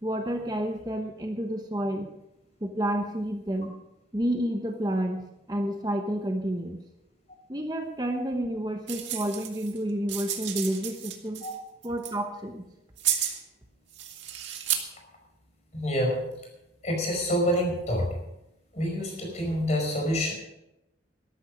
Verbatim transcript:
Water carries them into the soil. The plants eat them. We eat the plants, and the cycle continues. We have turned the universal solvent into a universal delivery system for toxins. Yeah, it's a sobering thought. We used to think the solution